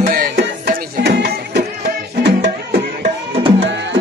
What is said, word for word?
(no speech)